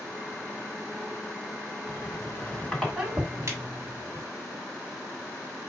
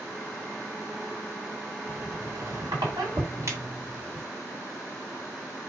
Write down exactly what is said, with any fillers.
(no speech)